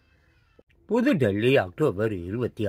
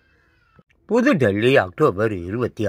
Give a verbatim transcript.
புதுடெல்லி October இருபத்தி